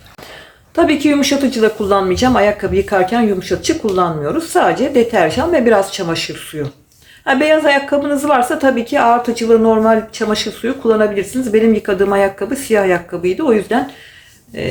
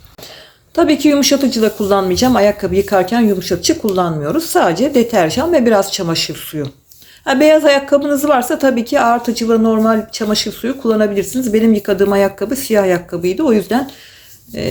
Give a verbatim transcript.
Tabii ki yumuşatıcı da kullanmayacağım. Ayakkabı yıkarken yumuşatıcı kullanmıyoruz. Sadece deterjan ve biraz çamaşır suyu. Ha, beyaz ayakkabınız varsa tabii ki artıcılı normal çamaşır suyu kullanabilirsiniz. Benim yıkadığım ayakkabı siyah ayakkabıydı. O yüzden